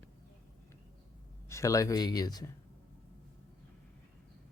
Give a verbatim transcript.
সেলাই হয়ে গিয়েছে।